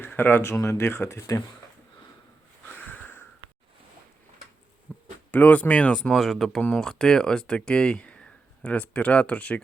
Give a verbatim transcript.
раджу не дихати тим. Плюс-мінус може допомогти ось такий респіраторчик